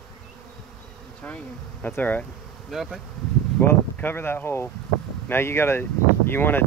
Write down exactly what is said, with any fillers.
It's hanging. That's all right. Nothing. Well, cover that hole. Now you gotta, you want to